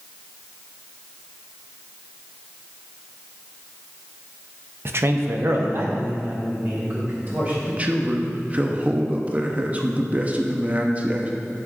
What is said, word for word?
If trained for it earlier, I would have made a good contortion. The children shall hold up their heads with the best of demands yet.